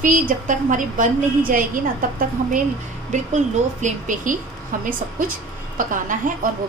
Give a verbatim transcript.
फिर जब तक हमारी बन नहीं जाएगी ना, तब तक हमें बिल्कुल लो फ्लेम पे ही हमें सब कुछ पकाना है और वो